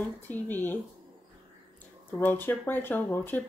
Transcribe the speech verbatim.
T V. The Road Trip Retro, Road Trip